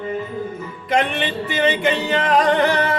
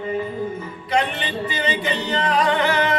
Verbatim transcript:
கள்ளித்திரை கையா